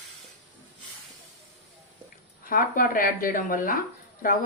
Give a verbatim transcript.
hot water add చేయడం వల్ల రవ్వ